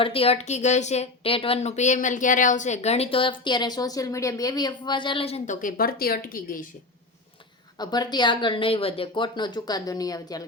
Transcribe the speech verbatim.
ભરતી અટકી ગઈ છે, ટેટ વનનું પીએમએલ ક્યારે આવશે, ઘણી તો અત્યારે સોશિયલ મીડિયામાં એવી અફવા ચાલે છે ને તો કે ભરતી અટકી ગઈ છે, ભરતી આગળ નહીં વધે, કોર્ટનો ચુકાદો નહીં આવે ચાલે.